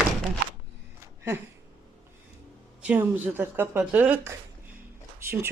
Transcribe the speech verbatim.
Heh. Camımızı da kapadık. Şimdi